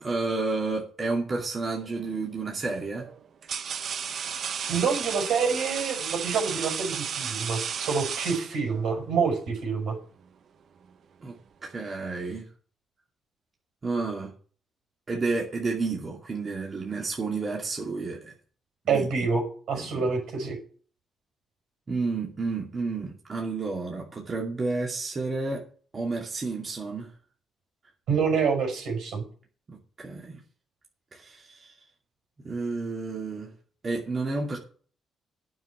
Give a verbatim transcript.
Uh, è un personaggio di, di una serie? Non di una serie, ma diciamo di una serie di film. Sono più film, molti film. Ok. Ah. Ed è, ed è vivo, quindi nel, nel suo universo lui è È vivo. vivo, È vivo. assolutamente sì. Mm, mm, mm. Allora, potrebbe essere Homer Simpson. Non è Homer Simpson. Ok. Eh, e non è un per-